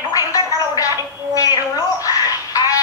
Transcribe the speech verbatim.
Bukan ntar kalau udah di dulu